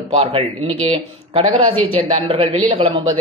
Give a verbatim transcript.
இருப்பார்கள். இன்னைக்கு கடகராசியை சேர்ந்த அன்பர்கள் வெளியில கிளம்பும்போது